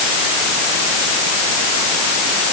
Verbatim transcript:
(no speech)